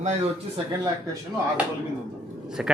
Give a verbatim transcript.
ఇది వచ్చి second lactation ఆరు రోజుల మీద ఉంది.